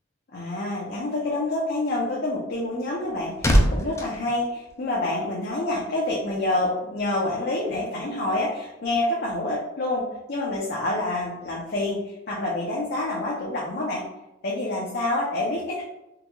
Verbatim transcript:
À, gắn với cái đóng góp cá nhân với cái mục tiêu của nhóm các bạn cũng rất là hay. Nhưng mà bạn mình thấy nha, cái việc mà nhờ nhờ quản lý để phản hồi á, nghe rất là hữu ích luôn. Nhưng mà mình sợ là làm phiền hoặc là bị đánh giá là quá chủ động á bạn. Vậy thì làm sao á để biết cái